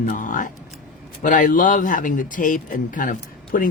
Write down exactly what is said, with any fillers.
not. But I love having the tape and kind of